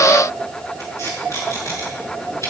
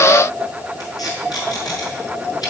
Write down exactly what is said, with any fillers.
(no speech)